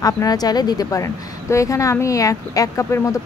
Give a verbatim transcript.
আপনারা চাইলে দিতে পারেন। তো এখানে আমি এক এক কাপের মতো